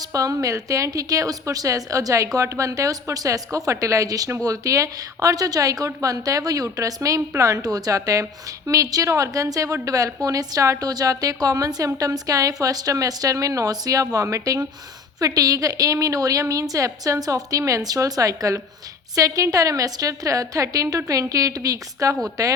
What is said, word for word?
Sperm मिलते हैं, ठीक है, उस प्रोसेस जाइगोट बनता है, उस प्रोसेस को फर्टिलाइजेशन बोलती है। और जो जाइगोट बनता है वो यूट्रस में इम्प्लांट हो जाता है। मेजर ऑर्गन्स है वो डेवलप होने स्टार्ट हो जाते हैं। कॉमन सिम्टम्स क्या हैं? फर्स्ट ट्राइमेस्टर में nausea, vomiting, fatigue, amenorrhoea means absence of the menstrual cycle. Second trimester thirteen to twenty eight weeks का होता है।